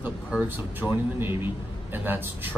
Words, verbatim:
the perks of joining the Navy, and that's